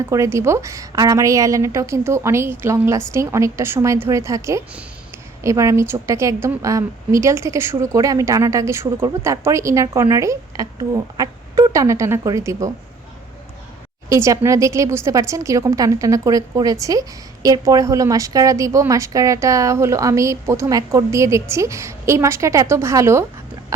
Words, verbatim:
করে দিব। আর আমার এই আইলাইনারটাও কিন্তু অনেক লং লাস্টিং, অনেকটা সময় ধরে থাকে। এবার আমি চোখটাকে একদম মিডল থেকে শুরু করে আমি টানাটা আগে শুরু করব, তারপরে ইনার কর্নারে একটু একটু টানা টানা করে দিব। এই যে আপনারা দেখলেই বুঝতে পারছেন কীরকম টানা টানা করে করেছি। এরপরে হলো মাস্কারা দিব। মাস্কারাটা হলো আমি প্রথম এক কোট দিয়ে দেখছি। এই মাস্কারাটা এত ভালো,